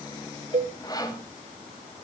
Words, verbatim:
(no speech)